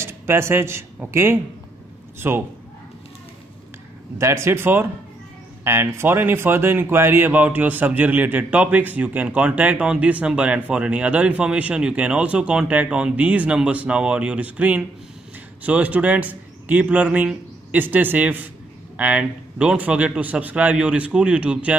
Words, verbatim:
passage. Okay, so that's it for. And for any further inquiry about your subject related topics, you can contact on this number, and for any other information you can also contact on these numbers now on your screen. So students, keep learning, stay safe, and don't forget to subscribe your school YouTube channel.